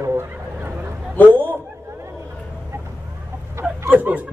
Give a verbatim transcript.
หมู